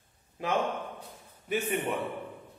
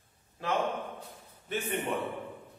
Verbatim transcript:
Now this symbol,